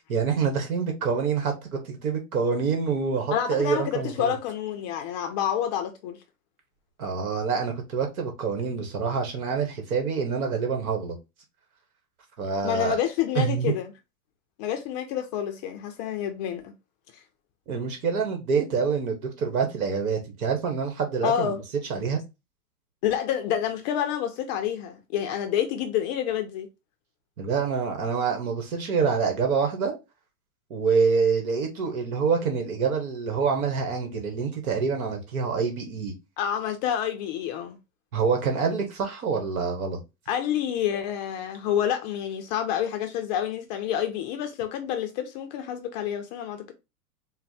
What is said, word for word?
يعني احنا داخلين بالقوانين، حتى كنت تكتبي القوانين انا وحطي اعتقد اي انا ما رقم كتبتش ولا وخلاص. قانون، يعني انا بعوض على طول. اه لا، انا كنت بكتب القوانين بصراحة عشان عامل حسابي ان انا غالبا هغلط. ف ما انا ما جاش في دماغي كده، ما جاش في دماغي كده خالص، يعني حاسه اني ندمانه. المشكلة انا اتضايقت قوي ان الدكتور بعت الاجابات. انت عارفة ان انا لحد دلوقتي ما اه بصيتش عليها. لا، ده ده ده المشكله بقى، انا بصيت عليها يعني انا اتضايقت جدا، ايه الاجابات دي؟ لا انا انا ما ما بصيتش غير على اجابة واحدة، ولقيته اللي هو كان الاجابة اللي هو عملها انجل، اللي انت تقريبا عملتيها اي بي اي. آه، عملتها اي بي اي اه. هو كان قال لك صح ولا غلط؟ قال لي آه هو لا، يعني صعب قوي، حاجه شاذه قوي ان انت تعملي اي بي اي، بس لو كاتبه الستبس ممكن احاسبك عليها، بس انا ما اعتقد.